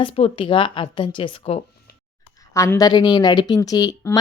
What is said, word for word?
మనస్ఫూర్తిగా అర్థం చేసుకో. అందరినీ నడిపించి